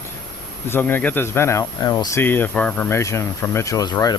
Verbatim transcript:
So I'm going to get this vent out and we'll see if our information from Mitchell is right.